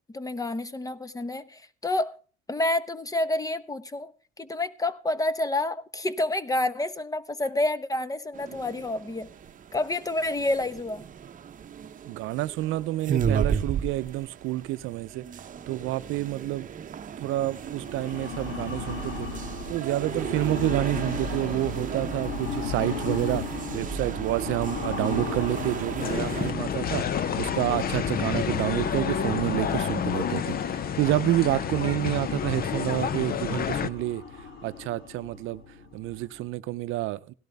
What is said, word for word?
तुम्हें गाने सुनना पसंद है। तो मैं तुमसे अगर ये पूछूं कि तुम्हें कब पता चला कि तुम्हें गाने सुनना पसंद है या गाने सुनना तुम्हारी हॉबी है, कब ये तुम्हें रियलाइज हुआ? गाना सुनना तो मैंने पहला शुरू किया एकदम स्कूल के समय से। तो वहाँ पे मतलब थोड़ा उस टाइम में सब गाने सुनते थे, तो ज़्यादातर फिल्मों के गाने सुनते थे। वो होता था कुछ साइट वगैरह, वेबसाइट, वहाँ से हम डाउनलोड कर लेते, जो भी नया फिल्म आता था उसका अच्छा अच्छा गाना को डाउनलोड करके फ़ोन में लेकर सुनते रहते थे। तो जब भी रात को नींद नहीं आता था, हेडफोन लगा के सुन लिए, अच्छा अच्छा मतलब म्यूज़िक सुनने को मिला।